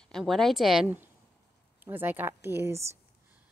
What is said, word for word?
And what I did was I got these